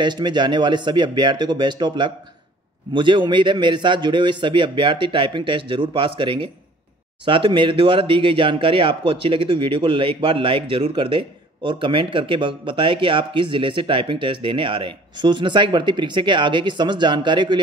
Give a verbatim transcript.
Test में जाने वाले सभी अभ्यर्थियों को बेस्ट ऑफ लक। मुझे उम्मीद है मेरे साथ जुड़े हुए सभी अभ्यर्थी टाइपिंग टेस्ट जरूर पास करेंगे। साथ ही मेरे द्वारा दी गई जानकारी आपको अच्छी लगी तो वीडियो को एक बार लाइक जरूर कर दें और कमेंट करके बताएं कि आप किस जिले से टाइपिंग टेस्ट देने आ रहे हैं। सूचना सहायक भर्ती परीक्षा के आगे की समस्त जानकारी के लिए